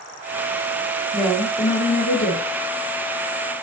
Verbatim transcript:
Well, then I will never do it.